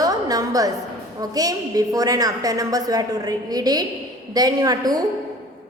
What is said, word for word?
the numbers. Okay, before and after numbers you have to read it. Then you have to